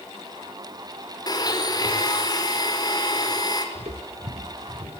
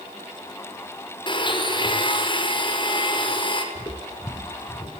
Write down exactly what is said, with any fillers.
(no speech)